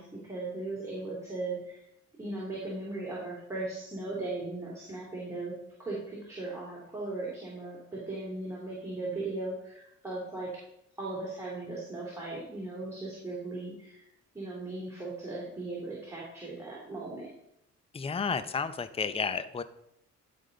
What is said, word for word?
because we was able to, you know, make a memory of our first snow day, you know, snapping a quick picture on our Polaroid camera, but then, you know, making a video of, like, all of us having a snow fight, you know, it was just really, you know, meaningful to be able to capture that moment. Yeah, it sounds like it. Yeah. What